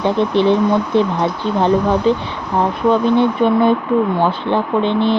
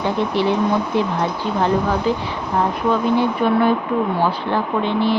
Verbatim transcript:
তাকে তেলের মধ্যে ভাজছি ভালোভাবে। আর সোয়াবিনের জন্য একটু মশলা করে নিয়ে